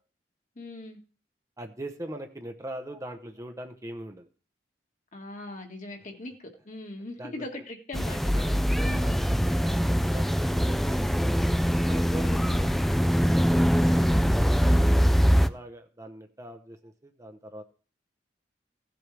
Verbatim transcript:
హ్మ్. అది జేస్తే మనకి నెట్ రాదు. దాంట్లో జూడడానికి ఏమి ఉండదు. ఆ! నిజమే టెక్నిక్. హ్మ్. దాంట్లో ఇదొక ట్రిక్ అన్నమాట. అలాగా దాన్ని నెట్ ఆఫ్ జేసేసి దాని తర్వాత